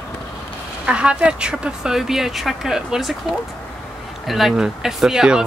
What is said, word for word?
I have that trypophobia, tracker, what is it called? Like mm-hmm. a fear, fear of,